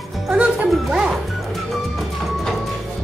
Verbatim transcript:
Oh no, it's gonna be wet.